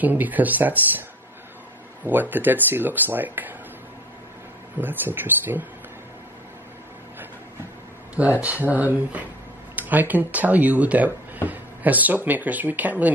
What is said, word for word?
because that's what the Dead Sea looks like. Well, that's interesting. But um, I can tell you that as soap makers, we can't really